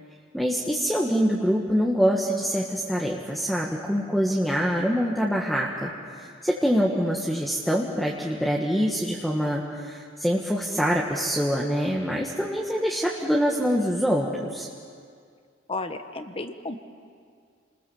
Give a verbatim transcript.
Mas e se alguém do grupo não gosta de certas tarefas, sabe? Como cozinhar ou montar barraca? Você tem alguma sugestão para equilibrar isso de forma sem forçar a pessoa, né? Mas também sem deixar tudo nas mãos dos outros? Olha, é bem comum